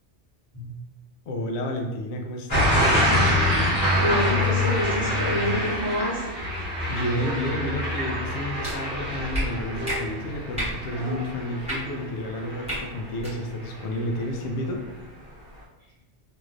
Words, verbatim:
Hola Valentina, ¿cómo estás? Hola José, estoy súper bien. ¿Y tú cómo vas? Bien, bien, mira que justamente estaba preparando unos desayunos y recordé que tú eres muy fan del fútbol y quería hablar un ratito contigo si estás disponible. ¿Tienes tiempito?